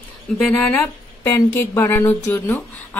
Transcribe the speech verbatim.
banana pancake বানানোর জন্য